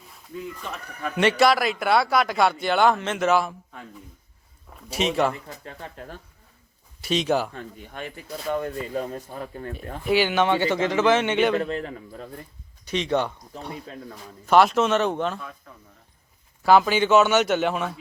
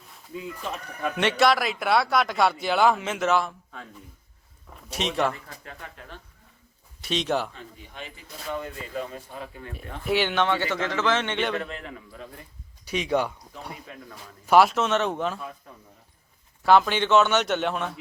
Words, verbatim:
ਵੀ ਘੱਟ ਖਰਚ ਨਿੱਕਾ ਟਰੈਕਟਰ ਆ ਘੱਟ ਖਰਚੇ ਵਾਲਾ ਮਹਿੰਦਰਾ ਹਾਂਜੀ ਠੀਕ ਆ ਖਰਚਾ ਘੱਟ ਹੈਗਾ ਠੀਕ ਆ ਹਾਂਜੀ ਹਾਏ ਤੇ ਕਰਵਾਵੇ ਵੇਖ ਲਾ ਮੈਂ ਸਾਰਾ ਕਿਵੇਂ ਪਿਆ ਇਹ ਨਵਾਂ ਕਿੱਥੋਂ ਗਿੱਦੜ ਬਾਈ ਨਿਕਲਿਆ ਬਈ ਦਾ ਨੰਬਰ ਆ ਵੀਰੇ ਠੀਕ ਆ ਕੌਣੀ ਪਿੰਡ ਨਵਾਂ ਨੇ ਫਾਸਟ ਓਨਰ ਹੋਊਗਾ ਨਾ ਫਾਸਟ ਓਨਰ ਕੰਪਨੀ ਰਿਕਾਰਡ ਨਾਲ ਚੱਲਿਆ ਹੁਣ